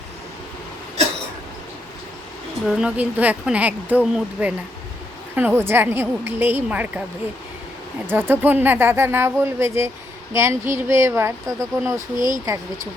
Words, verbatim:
Bruno কিন্তু এখন একদম উঠবে না, কারণ ও জানে উঠলেই মার খাবে। যতক্ষণ না দাদা না বলবে যে জ্ঞান ফিরবে এবার, ততক্ষণ ও শুয়েই থাকবে চুপ